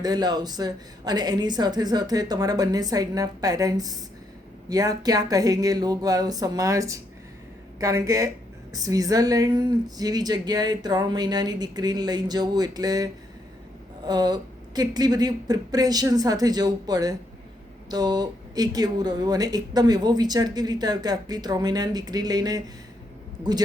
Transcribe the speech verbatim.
Model આવશે અને એની સાથે સાથે તમારા બંને સાઈડના પેરેન્ટ્સ યા ક્યાં કહેંગે લોગવાળો સમાજ, કારણ કે સ્વિટ્ઝરલેન્ડ જેવી જગ્યાએ ત્રણ મહિનાની દીકરીને લઈને જવું એટલે કેટલી બધી પ્રિપરેશન સાથે જવું પડે. તો એ કેવું રહ્યું અને એકદમ એવો વિચાર કેવી રીતે આવ્યો કે આટલી ત્રણ મહિનાની દીકરી લઈને